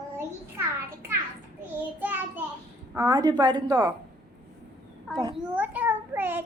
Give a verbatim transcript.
ആര് പരുന്തോ?